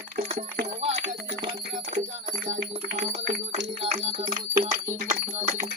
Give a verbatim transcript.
(no speech)